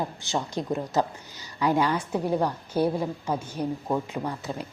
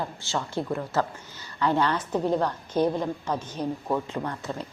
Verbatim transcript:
షాక్కి గురవుతాం. ఆయన ఆస్తి విలువ కేవలం పదిహేను కోట్లు మాత్రమే.